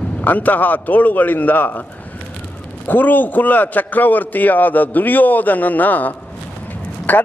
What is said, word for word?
ಅಂತಹ ತೋಳುಗಳಿಂದ ಕುರುಕುಲ ಚಕ್ರವರ್ತಿಯಾದ ದುರ್ಯೋಧನನ